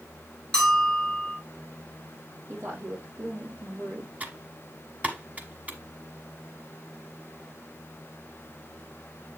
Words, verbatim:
He thought he looked fluent in words.